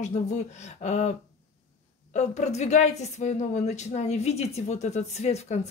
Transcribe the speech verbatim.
вы продвигаете свое новое начинание, видите вот этот свет в конце